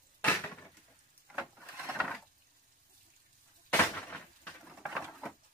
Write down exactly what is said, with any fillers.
(no speech)